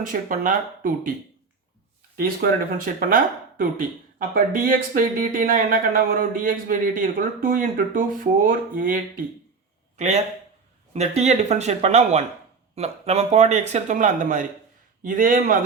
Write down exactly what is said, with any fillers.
Differentiate பண்ணா two D, t square differentiate பண்ணா two D. அப்ப dx by dt னா என்ன கண்ணா வரும்? dx by dt equal to two into two four a t. clear? இந்த t ஐ differentiate பண்ணா one. நம்ம பாடி x எடுத்தோம்ல அந்த மாதிரி. இதே மாதிரி